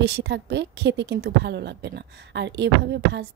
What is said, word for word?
বেশি থাকবে, খেতে কিন্তু ভালো লাগবে না। আর এভাবে ভাজ